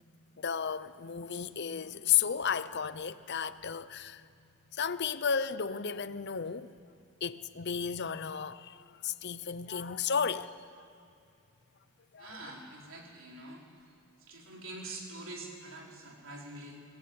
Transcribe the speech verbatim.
The movie is so iconic that uh, some people don't even know it's based on a Stephen King story. Yeah, exactly. You know, Stephen King's stories adapt surprisingly